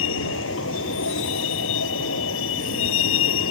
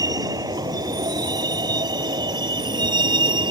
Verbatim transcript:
(no speech)